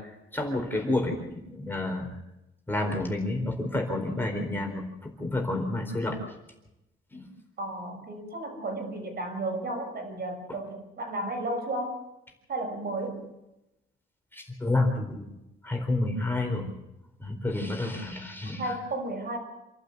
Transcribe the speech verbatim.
trong một cái buổi uh, làm của mình ấy, nó cũng phải có những bài nhẹ nhàng, cũng phải có những bài sôi động. Ờ, thì chắc là cũng có những kỷ niệm đáng nhớ nhau, tại vì uh, bạn làm này lâu chưa? Hay là cũng mới? Tớ làm từ hai không một hai rồi. Đấy, thời điểm bắt đầu làm. hai không một hai.